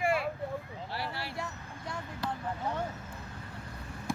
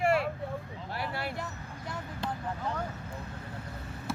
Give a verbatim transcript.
नहीं नहीं